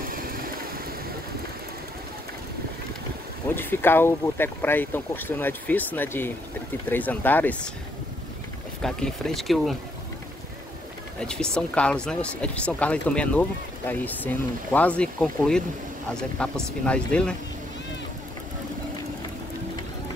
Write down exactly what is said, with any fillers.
Onde ficava o boteco para ir, estão construindo um edifício, né, de trinta e três andares. Vai ficar aqui em frente que o edifício São Carlos, né? O edifício São Carlos também é novo, está aí sendo quase concluído as etapas finais dele, né?